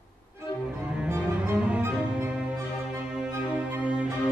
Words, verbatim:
(no speech)